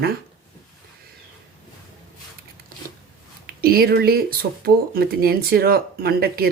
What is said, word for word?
ಈರುಳ್ಳಿ ಸೊಪ್ಪು ಮತ್ತು ನೆನೆಸಿರೋ ಮಂಡಕ್ಕಿ